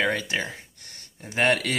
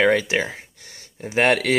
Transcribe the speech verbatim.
right there. That is